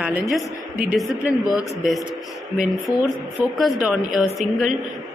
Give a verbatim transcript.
challenges, the discipline works best when force, focused on a single